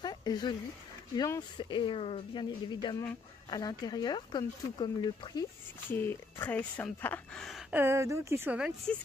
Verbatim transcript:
Très joli. L'anse est euh, bien évidemment à l'intérieur, comme tout comme le prix, ce qui est très sympa. Euh, donc ils sont à vingt-six